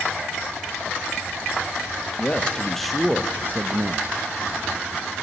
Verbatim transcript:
Yes, to be sure, said the man.